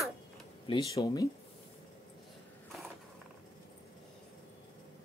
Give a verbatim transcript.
Please show me.